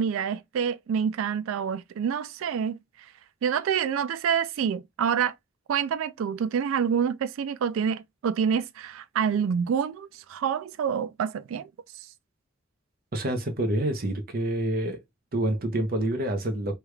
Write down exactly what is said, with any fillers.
mira, este me encanta o este, no sé, yo no te, no te sé decir. Ahora, cuéntame tú, ¿tú tienes alguno específico o tienes, o tienes algunos hobbies o pasatiempos? O sea, se podría decir que tú en tu tiempo libre haces lo